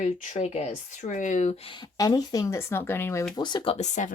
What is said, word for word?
through triggers, through anything that's not going anywhere. We've also got the Seven